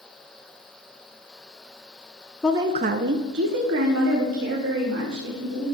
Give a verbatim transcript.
Well then, Cloudy, do you think grandmother would care very much if you didn't